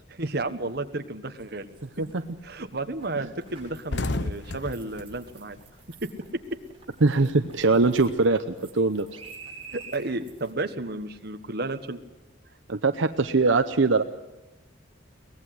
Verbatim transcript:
يا عم والله الترك مدخن غالي. وبعدين ما الترك المدخن شبه اللانشون عادي. شبه اللانشون فراخ انت بتقول نفسك. اي طب ماشي مش كلها لانشون. انت هات حته شي هات شيدر.